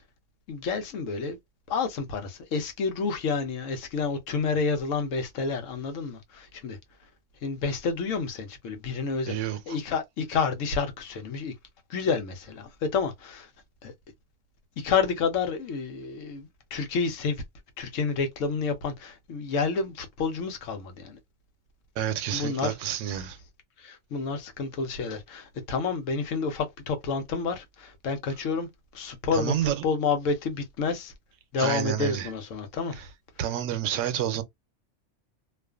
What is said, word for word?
Gelsin böyle, alsın parası. Eski ruh yani ya. Eskiden o Tümer'e yazılan besteler, anladın mı? Şimdi, şimdi beste duyuyor musun sen hiç böyle birine özel? Yok. Ika- Icardi şarkı söylemiş. İ- Güzel mesela. Ve tamam. e, Icardi kadar e, Türkiye'yi sevip Türkiye'nin reklamını yapan yerli futbolcumuz kalmadı yani. Evet, kesinlikle Bunlar haklısın yani. bunlar sıkıntılı şeyler. E, tamam, benim şimdi ufak bir toplantım var. Ben kaçıyorum. Spor ve Tamamdır. futbol muhabbeti bitmez. Devam Aynen ederiz öyle. buna sonra, tamam. Tamamdır, müsait ol.